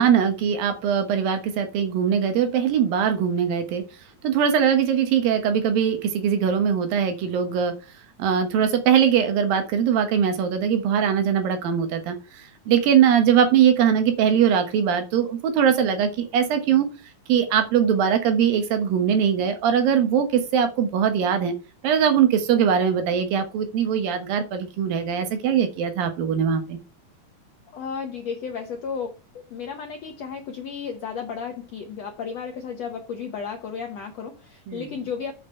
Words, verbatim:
हाँ ना कि आप अ, परिवार के साथ कहीं घूमने गए थे और पहली बार घूमने गए थे, तो थोड़ा-सा लगा कि चलिए ठीक है, कभी-कभी किसी-किसी घरों में होता है कि लोग अ, थोड़ा-सा पहले की अगर बात करें तो वाक़ई में ऐसा होता था कि बाहर आना-जाना बड़ा कम होता था। लेकिन अ, जब आपने ये कहा ना कि पहली और आखिरी बार तो वो थोड़ा-सा लगा कि ऐसा क्यों कि आप लोग दोबारा कभी एक साथ घूमने नहीं गए और अगर वो किस्से आपको बहुत याद हैं, पहले तो आप उन किस्सों के बारे में बताइए कि आपको इतनी वो यादगार पल क्यों रह गए? ऐसा क्या-क्या किया था आप लोगों ने वहाँ पे? अ, जी देखिए, वैसे तो मेरा मानना है कि चाहे कुछ भी ज़्यादा बड़ा कि आप परिवार के साथ जब आप कुछ भी बड़ा करो या ना करो, हुँ। लेकिन जो भी आप